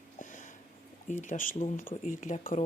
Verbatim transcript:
і для шлунку, і для крові.